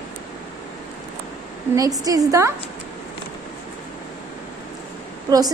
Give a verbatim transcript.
Next is the process